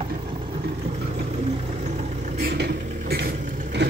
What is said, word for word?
(no speech)